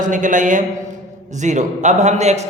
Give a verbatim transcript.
निकल आई है जीरो। अब हमने x